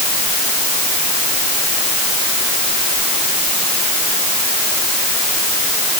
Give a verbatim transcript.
(no speech)